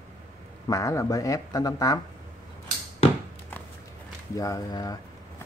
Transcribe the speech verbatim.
mã là B F tám tám tám. Giờ